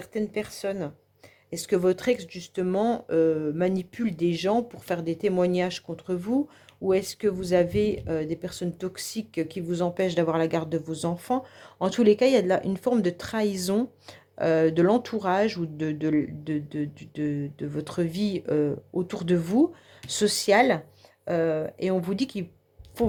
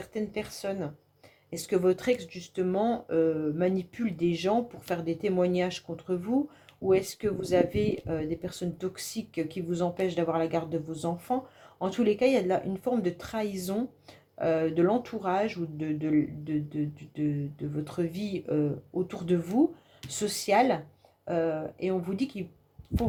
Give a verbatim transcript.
certaines personnes. Est-ce que votre ex, justement, euh, manipule des gens pour faire des témoignages contre vous? Ou est-ce que vous avez euh, des personnes toxiques qui vous empêchent d'avoir la garde de vos enfants? En tous les cas, il y a de la, une forme de trahison euh, de l'entourage ou de, de, de, de, de, de, de votre vie euh, autour de vous, sociale. Euh, et on vous dit qu'il faut